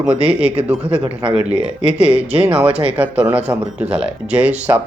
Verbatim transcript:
मध्ये एक दुःखद घटना घडली आहे. येथे जय नावाच्या एका तरुणाचा मृत्यू झालाय. जय साप